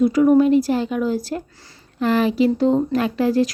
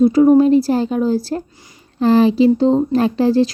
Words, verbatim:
দুটো রুমেরই জায়গা রয়েছে, কিন্তু একটা যে